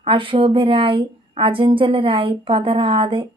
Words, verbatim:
അക്ഷോഭ്യരായി അചഞ്ചലരായി പതറാതെ